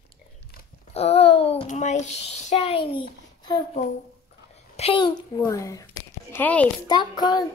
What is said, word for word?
Oh, my shiny purple paintwork. Hey, stop calling